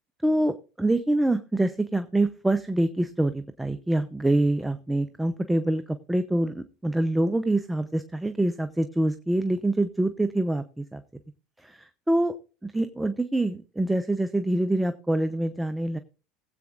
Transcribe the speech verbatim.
तो देखिए ना, जैसे कि आपने फर्स्ट डे की स्टोरी बताई कि आप गए, आपने कंफर्टेबल कपड़े तो ल मतलब लोगों के हिसाब से, स्टाइल के हिसाब से चूज़ किए, लेकिन जो जूते थे वो आपके हिसाब से थे। तो रे अ, देखिए जैसे-जैसे धीरे-धीरे आप कॉलेज में जाने लगे